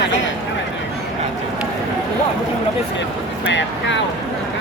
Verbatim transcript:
ผมว่าจริงเราได้สิบแปดเก้า